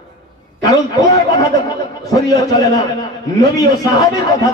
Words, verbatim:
কারণ তোমার কথা তো শরীয়ত চলে না, নবী ও সাহাবীর কথা